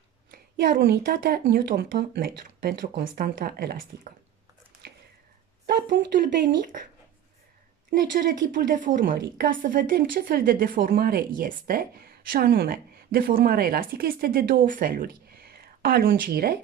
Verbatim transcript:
iar unitatea Newton pe metru pentru constanta elastică. La punctul B mic ne cere tipul deformării, ca să vedem ce fel de deformare este, și anume, deformarea elastică este de două feluri, alungire